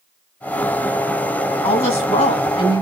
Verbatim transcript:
all this well. And